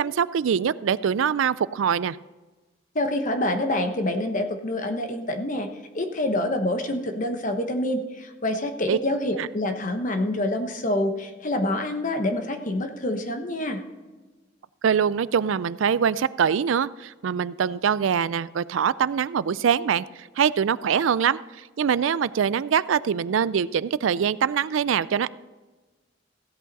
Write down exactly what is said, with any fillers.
chăm sóc cái gì nhất để tụi nó mau phục hồi nè? Sau khi khỏi bệnh đó bạn thì bạn nên để vật nuôi ở nơi yên tĩnh nè, ít thay đổi và bổ sung thực đơn giàu vitamin. Quan sát kỹ Biết các dấu hiệu à, như là thở mạnh rồi lông xù hay là bỏ ăn đó để mà phát hiện bất thường sớm nha. OK luôn, nói chung là mình phải quan sát kỹ nữa. Mà mình từng cho gà nè, rồi thỏ tắm nắng vào buổi sáng bạn, thấy tụi nó khỏe hơn lắm. Nhưng mà nếu mà trời nắng gắt á, thì mình nên điều chỉnh cái thời gian tắm nắng thế nào cho nó